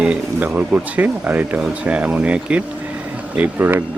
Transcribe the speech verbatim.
ব্যবহার করছি। আর এটা হচ্ছে অ্যামোনিয়া কিট। এই প্রোডাক্ট